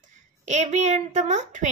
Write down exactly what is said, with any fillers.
A B end තම twenty.